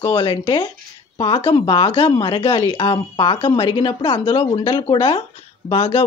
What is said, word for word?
కలుపుకోవాలంటే పాకం బాగా మరగాలి. ఆ పాకం మరిగినప్పుడు అందులో ఉండలు కూడా బాగా